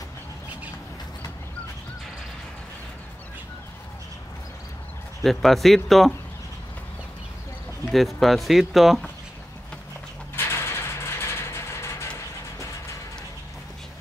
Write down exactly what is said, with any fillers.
Despacito. Despacito.